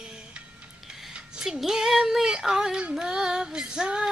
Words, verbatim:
to give me all your love.